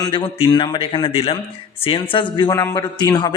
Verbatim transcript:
দেখুন তিন নাম্বার এখানে দিলাম, সেন্সাস গৃহ নাম্বারও তিন হবে।